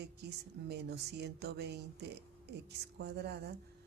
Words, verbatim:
x menos ciento veinte x cuadrada